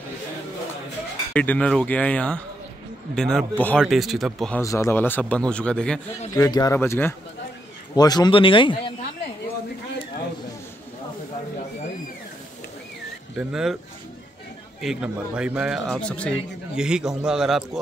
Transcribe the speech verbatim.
Dinner हो गया है यहाँ। डिनर बहुत टेस्टी था, बहुत ज़्यादा वाला। सब बंद हो चुका है, देखें क्योंकि ग्यारह बज गए। वॉशरूम तो नहीं गई। डिनर एक नंबर भाई। मैं आप सबसे यही कहूँगा, अगर आपको